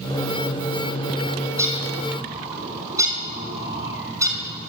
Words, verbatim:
(no speech)